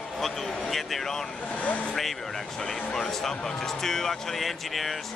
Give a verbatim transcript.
how to get their own flavor actually for the stump boxes. Two actually engineers